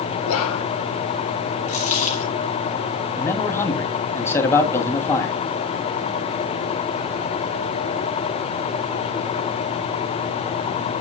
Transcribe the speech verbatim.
And then we're hungry and set about building a fire.